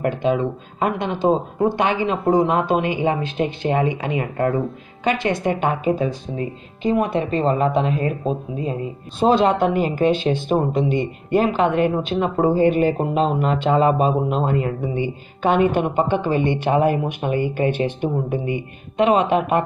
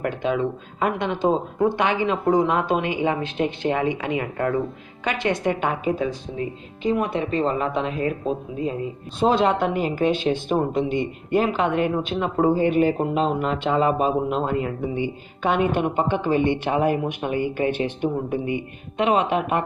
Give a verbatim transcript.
పెడతాడు. అండ్ తనతో నువ్వు తాగినప్పుడు నాతోనే ఇలా మిస్టేక్స్ చేయాలి అని అంటాడు. కట్ చేస్తే టాక్కే తెలుస్తుంది కీమోథెరపీ వల్ల తన హెయిర్ పోతుంది అని. సోజా తన్ని ఎంకరేజ్ చేస్తూ ఉంటుంది. ఏం కాదులే, నువ్వు చిన్నప్పుడు హెయిర్ లేకుండా ఉన్నా చాలా బాగున్నావు అని అంటుంది. కానీ తను పక్కకు వెళ్ళి చాలా ఎమోషనల్ అయ్యి క్రై చేస్తూ ఉంటుంది. తర్వాత టాక్